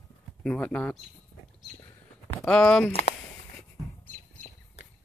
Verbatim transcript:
and whatnot. Um,